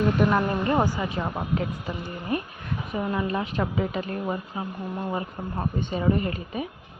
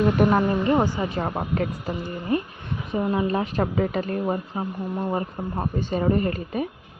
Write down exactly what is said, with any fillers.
ಇವತ್ತು ನಾನು ನಿಮಗೆ ಹೊಸ ಜಾಬ್ ಅಪ್ಡೇಟ್ಸ್ ತಂದಿದ್ದೀನಿ. ಸೊ ನಾನು last ಅಪ್ಡೇಟಲ್ಲಿ work from home work from office ಎರಡೂ ಹೇಳಿದ್ದೆ.